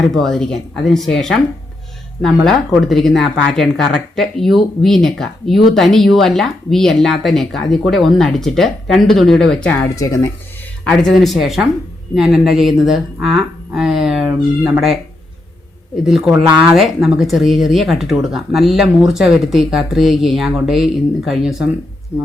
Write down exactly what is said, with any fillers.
മാറിപ്പോകാതിരിക്കാൻ. അതിനുശേഷം നമ്മൾ കൊടുത്തിരിക്കുന്ന ആ pattern correct you V നെക്ക, U തനി യു അല്ല, വി അല്ലാത്ത നെക്ക, അതിൽ കൂടെ ഒന്ന് അടിച്ചിട്ട് രണ്ട് തുണിയുടെ വെച്ചാണ് അടിച്ചേക്കുന്നത്. അടിച്ചതിന് ശേഷം ഞാൻ എന്താ ചെയ്യുന്നത്, ആ നമ്മുടെ ഇതിൽ കൊള്ളാതെ നമുക്ക് ചെറിയ ചെറിയ കട്ടിട്ട് കൊടുക്കാം. നല്ല മൂർച്ച വരുത്തി കത്രികയ്ക്ക് ഞാൻ കൊണ്ടുപോയി ഇന്ന് കഴിഞ്ഞ ദിവസം